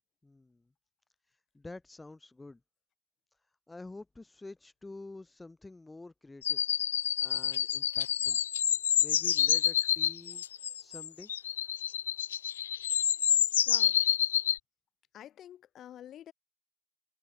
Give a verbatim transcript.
Hmm. That sounds good. I hope to switch to something more creative and impactful. Maybe lead a team someday. Wow, I think uh, leadership